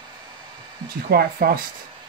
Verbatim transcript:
which is quite fast.